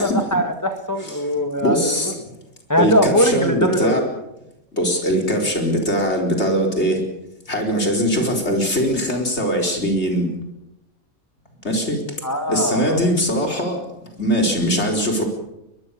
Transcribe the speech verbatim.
بص الكابشن بتاع بص الكابشن بتاع البتاع دوت ايه؟ حاجه مش عايزين نشوفها في ألفين وخمسة وعشرين. ماشي. السنه دي بصراحه ماشي مش عايز اشوفه